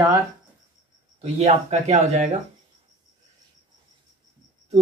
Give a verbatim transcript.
चार, तो ये आपका क्या हो जाएगा,